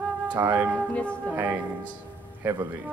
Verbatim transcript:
Time hangs heavily.